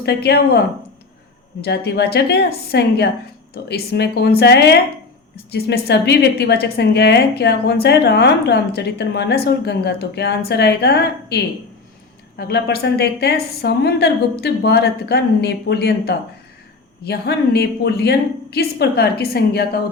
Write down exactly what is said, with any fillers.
तो क्या हुआ, जातिवाचक संज्ञा। तो इसमें कौन सा है, जिसमें सभी व्यक्तिवाचक संज्ञा है, क्या कौन सा है, राम, रामचरितमानस और गंगा। तो क्या आंसर आएगा, ए। अगला प्रश्न देखते हैं, समुद्रगुप्त भारत का नेपोलियन था। यहाँ नेपोलियन किस प्रकार की संज्ञा का